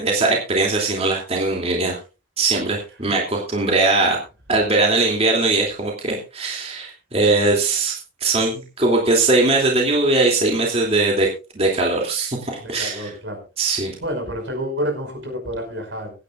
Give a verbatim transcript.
Esas experiencias sí no las tengo en mi vida. Siempre me acostumbré a, al verano y al invierno y es como que es, son como que seis meses de lluvia y seis meses de, de, de calor. De calor, claro. Sí. Bueno, pero seguro que en un futuro podrás viajar